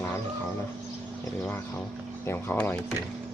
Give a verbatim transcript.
ร้านของเขานะอย่าไปว่าเขาแต่ของเขาอร่อยจริง